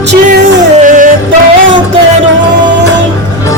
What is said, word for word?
ची